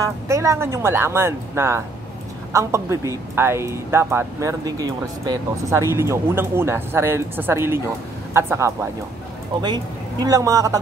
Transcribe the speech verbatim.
Kailangan nyong malaman na ang pagbe-vape ay dapat meron din kayong respeto sa sarili nyo, unang-una sa sarili, sa sarili nyo at sa kapwa nyo. Okay? Yun lang mga katag